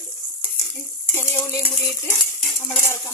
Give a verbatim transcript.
ചെറിയ ഉള്ളിയും കൂടിയിട്ട് നമ്മൾ വറുക്കാൻ